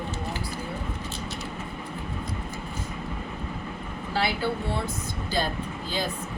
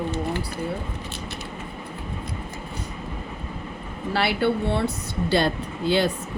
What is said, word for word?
wants here. Naito wants death. Yes,